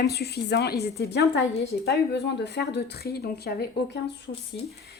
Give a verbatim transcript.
suffisant, ils étaient bien taillés, j'ai pas eu besoin de faire de tri, donc il n'y avait aucun souci.